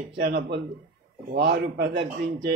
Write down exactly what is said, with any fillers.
శిక్షణ పొందు వారు ప్రదర్శించే